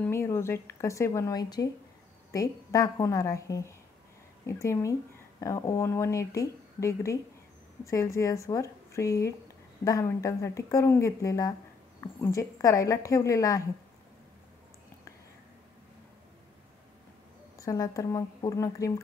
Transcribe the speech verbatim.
मी rosette कसे बनवायचे ते दाखवणार आहे। इथे मी oven one eighty degree सेल्सिअसवर free heat दहा मिनिटांसाठी करून घेतलेला म्हणजे करायला ठेवलेला आहे। चला तर मग पूर्ण क्रीम